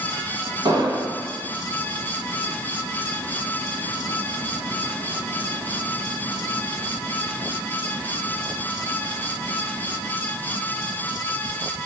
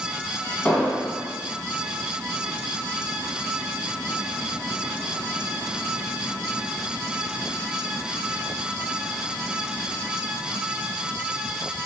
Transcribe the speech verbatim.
(no speech)